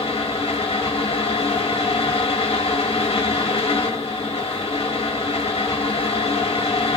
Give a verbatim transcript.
(no speech)